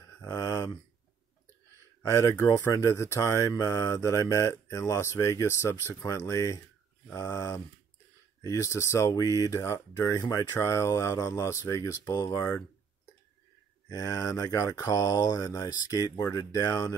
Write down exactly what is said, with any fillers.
Um, I had a girlfriend at the time uh, that I met in Las Vegas subsequently. Um, I used to sell weed out during my trial out on Las Vegas Boulevard. And I got a call and I skateboarded down